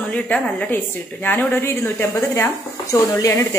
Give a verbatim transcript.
ചുവന്നുള്ളി ഇട്ടാൽ നല്ല ടേസ്റ്റ് കിട്ടും. ഞാനിവിടെ ഒരു ഇരുന്നൂറ്റമ്പത് ഗ്രാം ചുവന്നുള്ളിയാണ് എടുത്തത്.